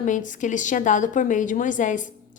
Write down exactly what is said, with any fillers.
que eles tinham dado por meio de Moisés.